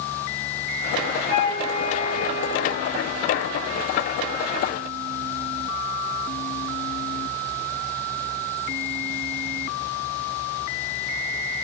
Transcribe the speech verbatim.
(no speech)